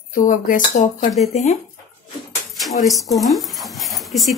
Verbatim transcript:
तो अब गैस को ऑफ कर देते हैं और इसको हम किसी